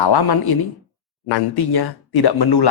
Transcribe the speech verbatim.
halaman ini nantinya tidak menular